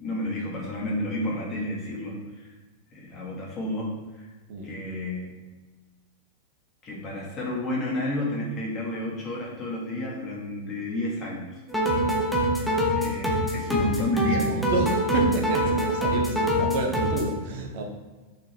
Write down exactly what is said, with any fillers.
no me lo dijo personalmente, lo vi por la tele decirlo, eh, a Botafogo, sí. que, que para ser bueno en algo tenés que dedicarle ocho horas todos los días durante diez años. Eh, es un montón de tiempo.